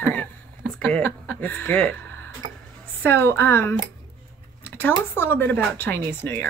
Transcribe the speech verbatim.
All right, it's good. It's good. So, um, tell us a little bit about Chinese New Year.